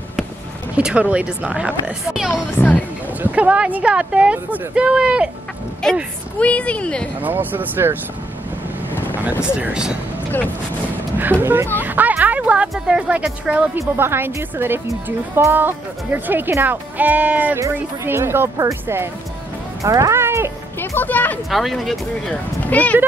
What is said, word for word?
He totally does not have this. All of a sudden. Come on, you got this. Let's do it. It's squeezing there. I'm almost to the stairs. I'm at the stairs. I, I love that there's like a trail of people behind you so that if you do fall, you're taking out every single person. All right. Careful, Dad. How are we going to get through here? Lift it